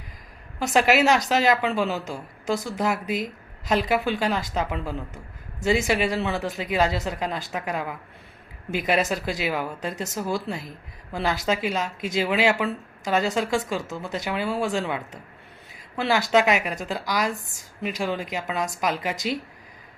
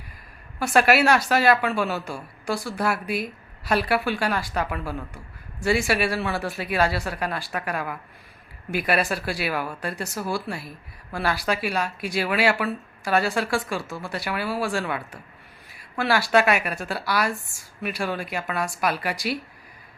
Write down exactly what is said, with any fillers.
मग सकाळी नाश्ता जे आपण बनवतो तो सुद्धा अगदी हलका फुलका नाश्ता आपण बनवतो. जरी सगळेजण म्हणत असले की राजासारखा नाश्ता करावा, भिकाऱ्यासारखं जेवावं, तरी तसं होत नाही. मग नाश्ता केला की जेवणही आपण राजासारखंच करतो, मग त्याच्यामुळे मग वजन वाढतं. मग नाश्ता काय करायचं, तर आज मी ठरवलं की आपण आज पालकाची